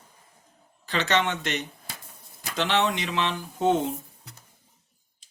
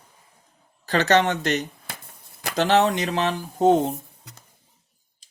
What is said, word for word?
खडकामध्ये तणाव निर्माण होऊन